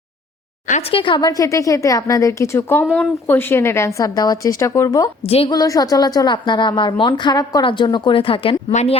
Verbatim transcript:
আজকে খাবার খেতে খেতে আপনাদের কিছু কমন কোয়েশ্চেনের অ্যান্সার দেওয়ার চেষ্টা করব, যেগুলো সচরাচর আপনারা আমার মন খারাপ করার জন্য করে থাকেন। মানে